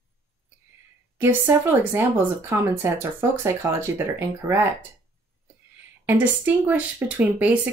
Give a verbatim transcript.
Give several examples of common sense or folk psychology that are incorrect. And distinguish between basic